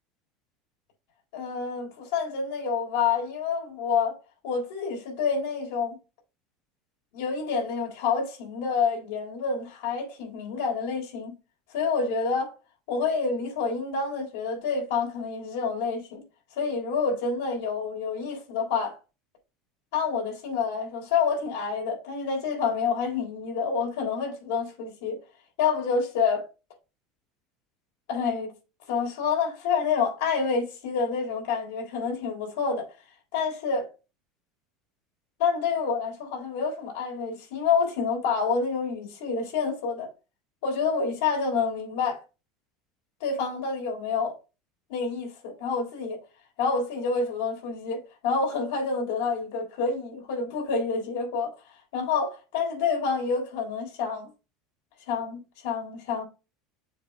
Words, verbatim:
嗯，不算真的有吧，因为我我自己是对那种有一点那种调情的言论还挺敏感的类型，所以我觉得我会理所应当的觉得对方可能也是这种类型，所以如果真的有有意思的话，按我的性格来说，虽然我挺 I 的，但是在这方面我还挺 E 的，我可能会主动出击，要不就是，哎，怎么说呢？虽然那种暧昧期的那种感觉可能挺不错的，但是。但对于我来说好像没有什么暧昧期，因为我挺能把握那种语气里的线索的。我觉得我一下就能明白对方到底有没有那个意思，然后我自己，然后我自己就会主动出击，然后我很快就能得到一个可以或者不可以的结果。然后，但是对方也有可能想想想想。